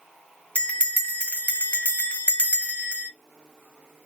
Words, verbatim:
(no speech)